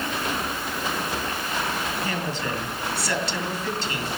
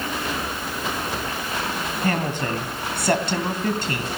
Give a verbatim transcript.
Hamilton, September fifteenth.